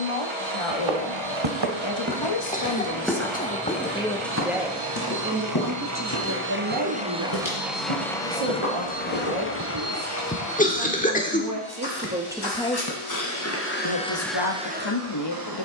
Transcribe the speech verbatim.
To the patient, and it distracts the company.